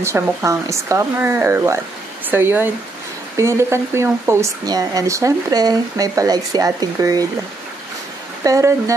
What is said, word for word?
siya mukhang scammer or what. So, yun. Pinilikan ko yung post niya. And, syempre, may palike si Ate Girl. Pero, na